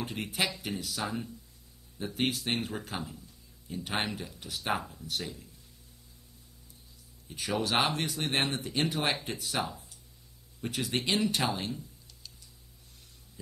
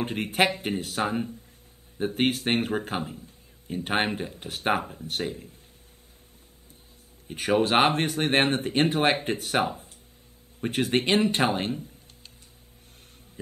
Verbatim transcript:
to detect in his Son that these things were coming in time to, to stop it and save him. It shows obviously then that the intellect itself, which is the intelling